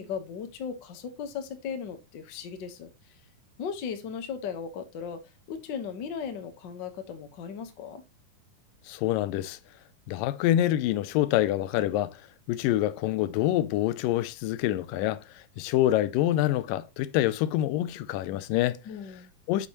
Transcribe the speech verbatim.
が膨張を加速させているのって不思議です。もしその正体が分かったら、宇宙の未来への考え方も変わりますか？そうなんです。ダークエネルギーの正体が分かれば、宇宙が今後どう膨張し続けるのかや、将来どうなるのかといった予測も大きく変わりますね。うん。こうした